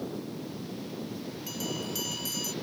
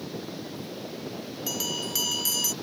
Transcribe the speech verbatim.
(no speech)